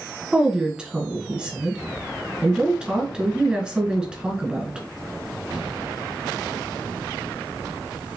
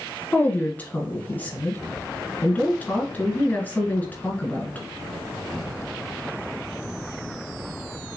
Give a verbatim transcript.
"Hold your tongue," he said, "and don't talk till we have something to talk about."